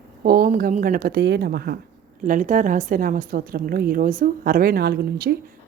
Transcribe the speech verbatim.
ఓం గం గణపతయే నమః. లలితా రహస్యనామ స్తోత్రంలో ఈరోజు అరవై నాలుగు నుంచి